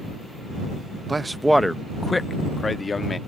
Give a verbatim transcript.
Glass of water, quick, cried the young man.